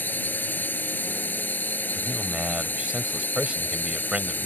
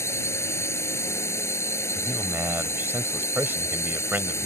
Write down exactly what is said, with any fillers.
A real mad or senseless person can be a friend of